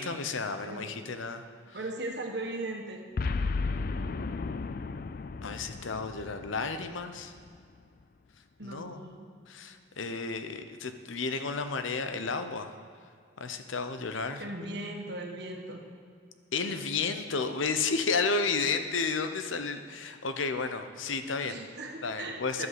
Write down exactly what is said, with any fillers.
cabeceada, pero no dijiste nada. Pero sí es algo evidente. A veces te hago llorar lágrimas. No. no. Eh, te viene con la marea el agua. A veces te hago llorar. El viento, el viento. El viento. Me decía algo evidente. ¿De dónde sale? Ok, bueno, sí, está bien. Está bien. Puede ser.